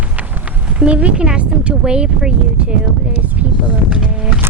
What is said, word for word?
Maybe we can ask them to wave for YouTube. There's people over there.